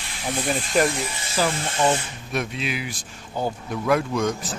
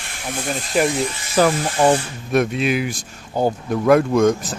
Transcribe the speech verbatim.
and we're going to show you some of the views of the roadworks